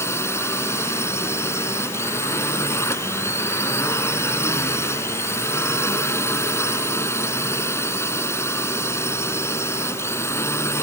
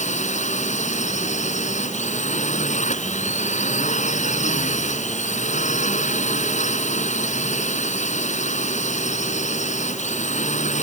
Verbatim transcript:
(no speech)